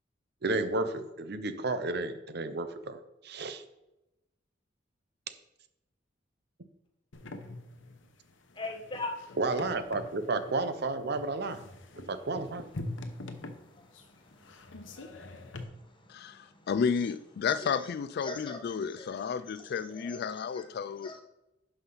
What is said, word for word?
It ain't worth it. If you get caught, it ain't it ain't worth it though. Exactly. Why lie? If I, if I qualify, why would I lie? If I qualify. I mean, that's how people told me to do it, so I was just telling you how I was told.